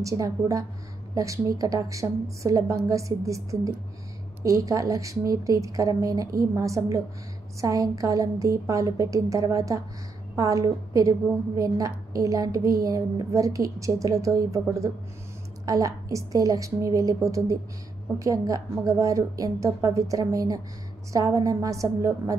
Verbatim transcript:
ఇచ్చినా కూడా లక్ష్మీ కటాక్షం సులభంగా సిద్ధిస్తుంది. ఇక లక్ష్మీ ప్రీతికరమైన ఈ మాసంలో సాయంకాలం దీపాలు పెట్టిన తర్వాత పాలు, పెరుగు, వెన్న ఇలాంటివి ఎవరికి చేతులతో ఇవ్వకూడదు. అలా ఇస్తే లక్ష్మి వెళ్ళిపోతుంది. ముఖ్యంగా మగవారు ఎంతో పవిత్రమైన శ్రావణ మాసంలో